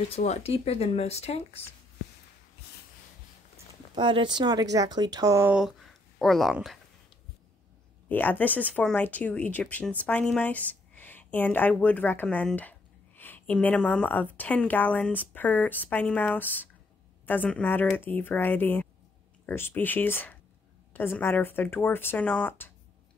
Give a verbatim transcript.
It's a lot deeper than most tanks, but it's not exactly tall or long. Yeah, this is for my two Egyptian spiny mice, and I would recommend a minimum of ten gallons per spiny mouse. Doesn't matter the variety or species. Doesn't matter if they're dwarfs or not.